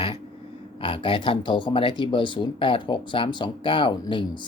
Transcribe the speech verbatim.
อ่าใครท่านโทรเข้ามาได้ที่เบอร์ศูนย์ แปด หก สาม สอง เก้า หนึ่ง